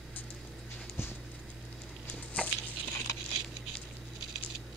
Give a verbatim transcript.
(no speech)